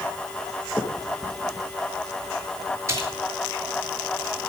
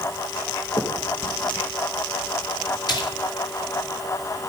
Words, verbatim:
(no speech)